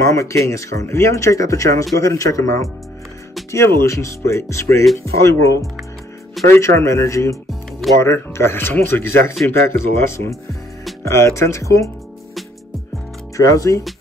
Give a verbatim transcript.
Mama Kangaskhan. If you haven't checked out their channels, go ahead and check them out. De-Evolution Spray, spray Poliwhirl, Fairy Charm Energy, Water. God, that's almost the exact same pack as the last one. Uh, Tentacle, Drowsy,